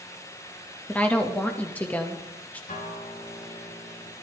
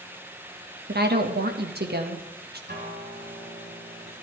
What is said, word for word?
But I don't want you to go.